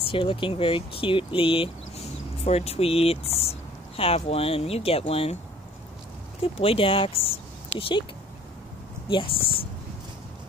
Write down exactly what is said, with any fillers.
You're looking very cutely for tweets. Have one. You get one. Good boy, Dax. You shake? Yes.